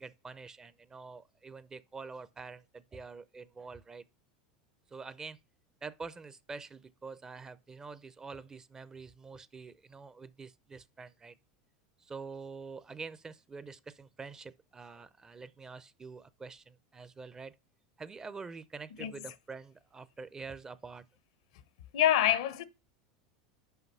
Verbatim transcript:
get punished, and you know even they call our parents that they are involved, right? So again, that person is special because I have, you know these all of these memories mostly, you know with this this friend, right? So again, since we're discussing friendship, uh, uh let me ask you a question as well, right? Have you ever reconnected with a Yes. friend after years apart? Yeah, I was